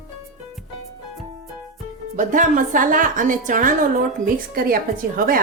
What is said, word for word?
બધા મસાલા અને ચણાનો લોટ મિક્સ કર્યા પછી હવે